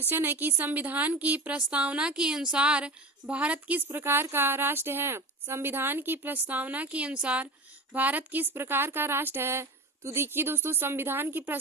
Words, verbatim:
Question है कि संविधान की प्रस्तावना के अनुसार भारत किस प्रकार का राष्ट्र है। संविधान की प्रस्तावना के अनुसार भारत किस प्रकार का राष्ट्र है। तो देखिए दोस्तों, संविधान की